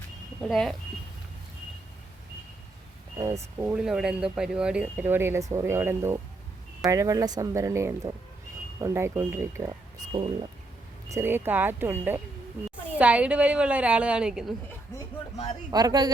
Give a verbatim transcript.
ഇവിടെ സ്കൂളിൽ അവിടെ എന്തോ പരിപാടി പരിപാടിയല്ല സോറി അവിടെ എന്തോ മഴവെള്ള സംഭരണി എന്തോ ഉണ്ടായിക്കൊണ്ടിരിക്കുക സ്കൂളിൽ. ചെറിയ കാറ്റുണ്ട്. സൈഡ് വരിവുള്ള ഒരാൾ കാണിക്കുന്നു. ഉറക്കം